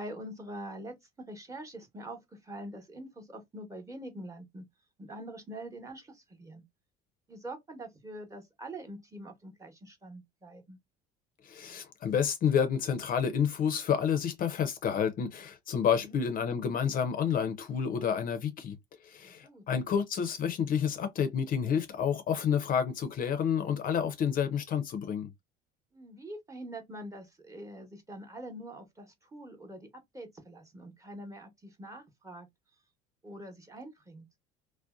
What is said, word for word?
Bei unserer letzten Recherche ist mir aufgefallen, dass Infos oft nur bei wenigen landen und andere schnell den Anschluss verlieren. Wie sorgt man dafür, dass alle im Team auf dem gleichen Stand bleiben? Am besten werden zentrale Infos für alle sichtbar festgehalten, zum Beispiel in einem gemeinsamen Online-Tool oder einer Wiki. Gut. Ein kurzes wöchentliches Update-Meeting hilft auch, offene Fragen zu klären und alle auf denselben Stand zu bringen. Hm, Wie verhindert man, dass äh, sich dann alle nur auf das Tool oder die Updates verlassen und keiner mehr aktiv nachfragt oder sich einbringt?